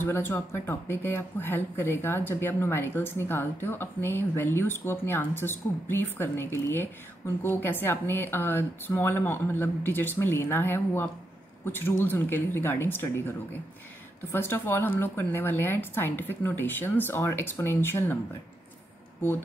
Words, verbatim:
वाला जो आपका टॉपिक है आपको हेल्प करेगा जब भी आप न्यूमेरिकल्स निकालते हो अपने वैल्यूज़ को, अपने आंसर्स को ब्रीफ करने के लिए, उनको कैसे आपने स्मॉल अमाउंट मतलब डिजिट्स में लेना है, वो आप कुछ रूल्स उनके लिए रिगार्डिंग स्टडी करोगे। तो फर्स्ट ऑफ ऑल हम लोग करने वाले हैं साइंटिफिक नोटेशंस और एक्सपोनेंशियल नंबर, बोथ